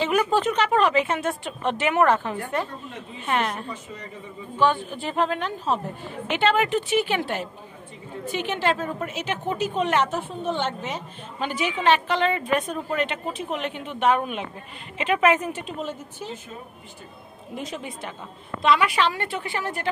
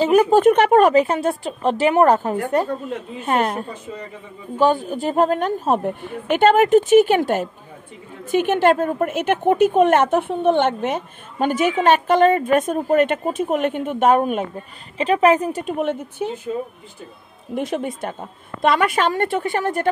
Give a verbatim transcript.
এগুলো প্রচুর কাপড় হবে, এখানে জাস্ট ডেমো রাখা হয়েছে। হ্যাঁ গজ যেভাবে নেন হবে। এটা আবার একটু চিকেন টাইপ, চিকেন টাইপের উপর এটা কোটি করলে এত সুন্দর লাগবে, মানে যে কোনো এক কালারের ড্রেসের উপর এটা কোটি করলে কিন্তু দারুণ লাগবে। এটার প্রাইসিংটা একটু বলে দিচ্ছি, দুইশো বিশ টাকা। তো আমার সামনে চোখের সামনে যেটা